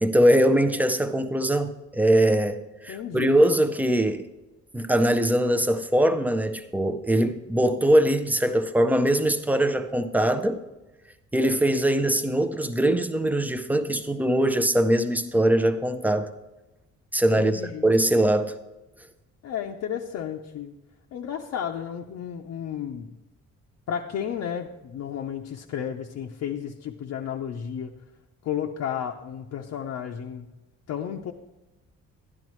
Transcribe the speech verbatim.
Então é realmente essa a conclusão. É Entendi. curioso que, analisando dessa forma, né, tipo, ele botou ali, de certa forma, a mesma história já contada, e ele fez ainda assim outros grandes números de fã que estudam hoje essa mesma história já contada, se analisar Entendi. por esse lado. É interessante. É engraçado, né? Um, um, um... Para quem, né, normalmente escreve assim, fez esse tipo de analogia, colocar um personagem tão